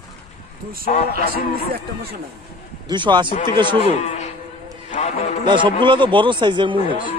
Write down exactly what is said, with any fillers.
দুশো আশির নিচে একটা মহিষ নাই। দুশো আশি থেকে শুরু না, সবগুলো তো বড় সাইজের মহিষ।